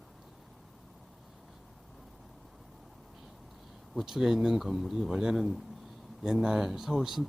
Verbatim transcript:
우측에 있는 건물이 원래는 옛날 서울 신,